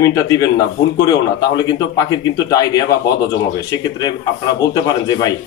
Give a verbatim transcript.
ভিটামিনটা দিবেন না, ভুল করেও না, তাহলে কিন্তু পাখির কিন্তু ডায়রিয়া বা বদহজম হবে। সেক্ষেত্রে আপনারা বলতে পারেন যে ভাই